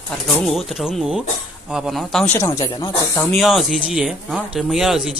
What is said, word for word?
à rau ngủ từ rau ngủ à bọn nó tao sẽ thằng chạy cả nó tao mi ao gì gì đấy nó từ mi ao gì